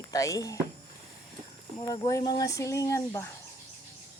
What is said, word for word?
tay. Murag way mga silingan ba.